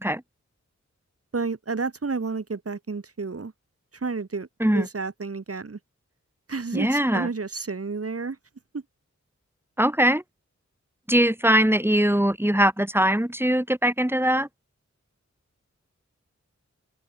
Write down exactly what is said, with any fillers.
'Kay. Like, uh, that's what I wanna get back into, trying to do the Mhm. sad thing again, 'cause it's Yeah. kinda just sitting there. Okay. Do you find that you you have the time to get back into that?